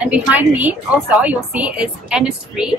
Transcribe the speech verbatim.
And behind me also you'll see is Innisfree.